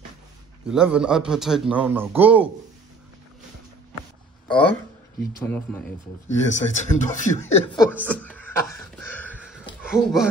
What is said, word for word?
You'll have an appetite now, now. Go! Huh? You turn off my Air Force. Yes, I turned off your Air Force. Oh, my.